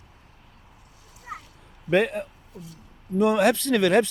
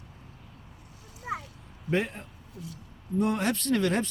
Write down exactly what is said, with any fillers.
Be, no, hepsini ver. Hepsini.